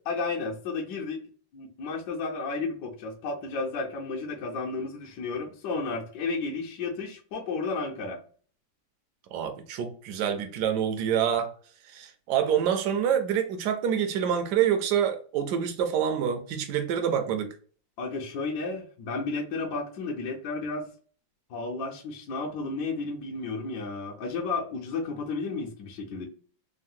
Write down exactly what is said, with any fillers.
Aga aynen stada girdik. Maçta zaten ayrı bir kopacağız. Patlayacağız derken maçı da kazandığımızı düşünüyorum. Sonra artık eve geliş, yatış, hop oradan Ankara. Abi çok güzel bir plan oldu ya. Abi ondan sonra direkt uçakla mı geçelim Ankara'ya yoksa otobüste falan mı? Hiç biletlere de bakmadık. Aga şöyle ben biletlere baktım da biletler biraz pahalılaşmış. Ne yapalım ne edelim bilmiyorum ya. Acaba ucuza kapatabilir miyiz ki bir şekilde?